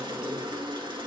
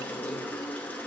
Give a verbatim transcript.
(no speech)